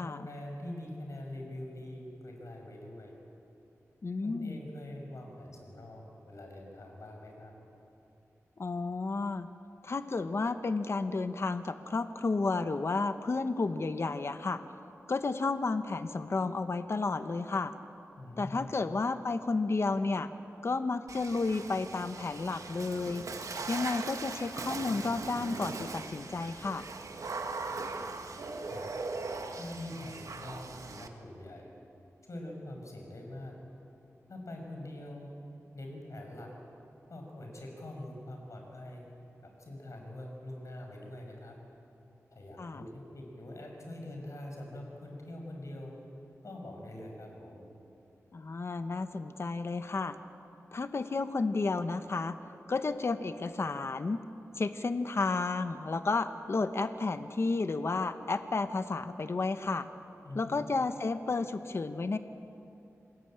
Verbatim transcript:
คะแนนที่มีคะแนนรีวิวดีไกลๆไว้ด้วยคุณเองเคยวางแผนสำรองเวลาเดินทางบ้างไหมครับอ๋อถ้าเกิดว่าเป็นการเดินทางกับครอบครัวหรือว่าเพื่อนกลุ่มใหญ่ๆอะค่ะก็จะชอบวางแผนสำรองเอาไว้ตลอดเลยค่ะอืแต่ถ้าเกิดมว่าไปคนเดียวเนี่ยก็มักจะลุยไปตามแผนหลักเลยยังไงก็จะเช็คข้อมูลรอบด้านก่อนจะตัดสินใจค่ะ ถ้ามีแผนสำรองในกลุ่มใหญ่ช่วยลดความเสี่ยงได้มากถ้าไปคนเดียวเน้นแผนหลักก็ควรเช็คข้อมูลความปลอดภัยกับเส้นทางด้วยล่วงหน้าไว้ด้วยนะครับถ้าอยากรู้เทคนิคหรือแอปช่วยเดินทางสำหรับคนเที่ยวคนเดียวก็บอกได้เลยครับผมอ่าน่าสนใจเลยค่ะ ถ้าไปเที่ยวคนเดียวนะคะ ก็จะเตรียมเอกสารเช็คเส้นทาง แล้วก็โหลดแอปแผนที่หรือว่าแอปแปลภาษาไปด้วยค่ะ อืแล้วก็จะมเซฟเบอร์ฉุกเฉินไว้ใน